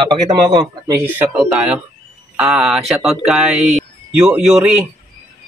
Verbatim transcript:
Pakita mo ako at may shoutout tayo. Ah, shoutout kay Yu Yuri